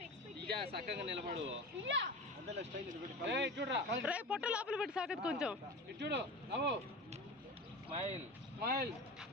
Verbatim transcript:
is a సక్కగా నిలబడు అదల style నిలబడి ఏయ్ చూడురా రే పొట్ట లోపల పెట్టి సాకత్ కొంచెం ఇటు చూడు నవ్వు స్మైల్ స్మైల్